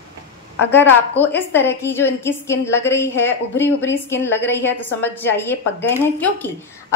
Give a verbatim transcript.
अगर आपको इस तरह की जो इनकी स्किन लग रही है, उभरी उभरी स्किन लग रही है, तो समझ जाइए पक गए हैं, क्योंकि